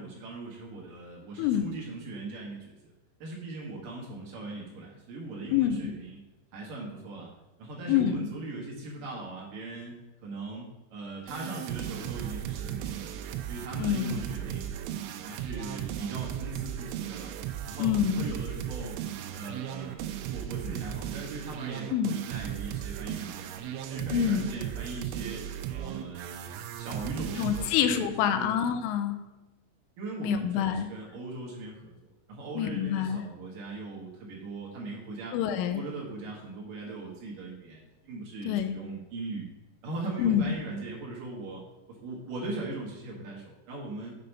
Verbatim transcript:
我是刚入生活的，我是初级程序员这样一个角色，嗯、但是毕竟我刚从校园里出来，所以我的英文水平还算不错了。然后，但是我们组里有一些技术大佬啊，别人可能呃他上学的时候都已经不是很清楚，所以他们的英文水平还是比较参差不齐的。然后会有的时候呃我我自己还好，但是对他们而言可能在一些翻译软件，翻译软件翻译一些呃小语种。那种技术化啊。因为我们主要是跟欧洲这边合作，然后欧洲这边的小国家又特别多，它每个国家，欧洲的国家很多国家都有自己的语言，并不是使用英语。然后他们用翻译软件，或者说我我我对小语种其实也不太熟，然后我们